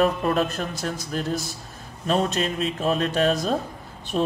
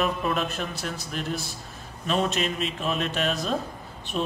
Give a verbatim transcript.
of production, since there is no change, we call it as a